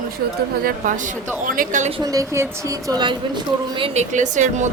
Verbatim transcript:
উনসত্তর হাজার পাঁচশো। তো অনেক কালেকশন দেখিয়েছি, চলে আসবেন শোরুমে। নেকলেসের মধ্যে